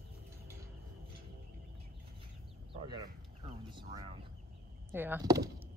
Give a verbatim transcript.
Probably gotta curve this around. Yeah.